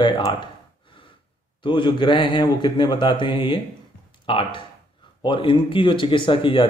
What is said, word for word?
आठ। तो जो ग्रह हैं वो कितने बताते हैं? ये आठ। और इनकी जो चिकित्सा की जाती